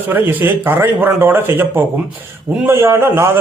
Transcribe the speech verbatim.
இசையை கரை புரண்டோட செய்யப்போகும் உண்மையான நாத